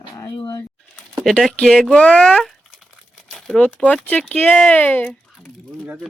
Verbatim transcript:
এটা কে গো? রোদ পড়ছে কে?